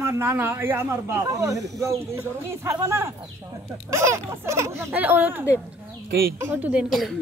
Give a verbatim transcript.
আমার নানা এই আমার বাপ কি ছাড়বা না আরে ওটা দেন কি ওটা দেন